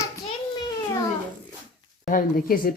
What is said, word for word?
Acımıyor. Halinde kesip